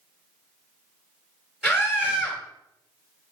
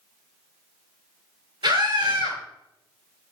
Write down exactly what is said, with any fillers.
(no speech)